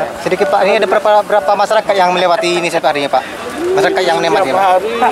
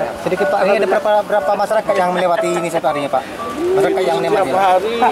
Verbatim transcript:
Sedikit Pak, ini ada berapa, berapa masyarakat yang melewati ini setiap harinya Pak? Masyarakat yang memang hari